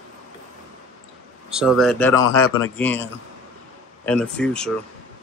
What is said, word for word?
so that that don't happen again in the future.